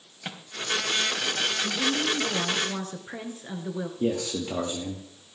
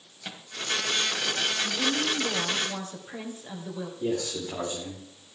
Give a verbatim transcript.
Julien Dor was a prince of the Wilts. Yes, and Tarzan.